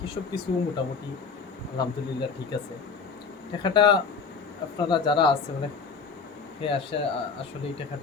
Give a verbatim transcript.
এসব কিছু মোটামুটি আলহামদুলিল্লাহ ঠিক আছে। টাকাটা আপনারা যারা আছে মানে আসে আসলে এই টাকাটা